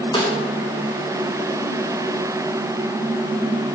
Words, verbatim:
(no speech)